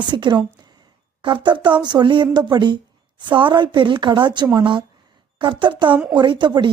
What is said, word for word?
வாசிக்கிறோம். கர்த்தர் தாம் சொல்லியிருந்தபடி சாராள் பேரில் கடாட்சமானார். கர்த்தர் தாம் உரைத்தபடி